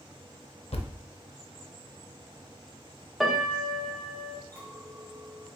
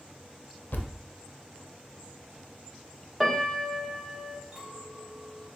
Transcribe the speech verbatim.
(no speech)